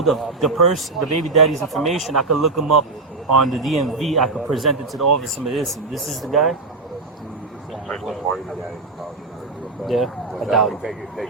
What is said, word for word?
the, the person, the baby daddy's information. I could look him up on the D M V. I could present it to the office. Some of this. And this is the guy. Yeah, I doubt it.